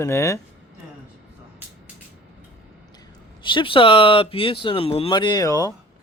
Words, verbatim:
네. 십사 비에스는 뭔 말이에요?